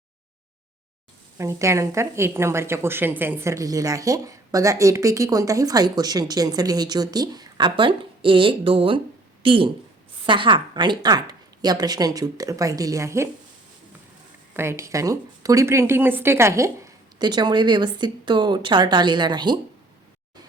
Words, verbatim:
आणि त्यानंतर एट नंबरच्या क्वेश्चनचे आन्सर लिहिलेलं आहे. बघा, एटपैकी कोणत्याही फाईव्ह क्वेश्चनची आन्सर लिहायची होती. आपण एक दोन तीन सहा आणि आठ या प्रश्नांची उत्तर पाहिलेली आहेत. या ठिकाणी थोडी प्रिंटिंग मिस्टेक आहे, त्याच्यामुळे व्यवस्थित तो चार्ट आलेला नाही.